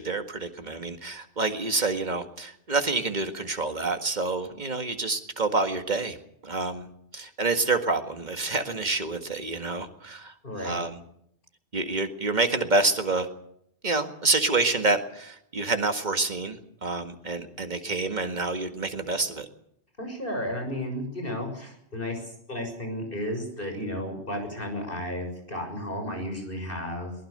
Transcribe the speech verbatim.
their predicament. I mean, like you say, you know, nothing you can do to control that. So, you know, you just go about your day. Um, and it's their problem if they have an issue with it, you know. Right. Um, you, you're you're making the best of a, you know, a situation that you had not foreseen, um, and and they came, and now you're making the best of it. For sure. And I mean, you know, the nice the nice thing is that, you know, by the time that I've gotten home, I usually have